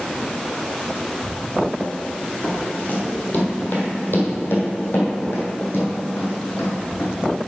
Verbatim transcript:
(no speech)